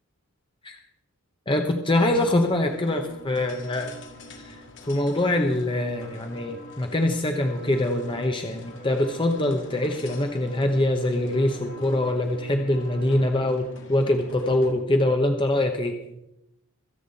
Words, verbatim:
آه، كنت عايز اخد رايك كده في في موضوع ال- يعني مكان السكن وكده والمعيشه. يعني انت بتفضل تعيش في الاماكن الهاديه زي الريف والقرى، ولا بتحب المدينه بقى وتواكب التطور وكده، ولا انت رايك ايه؟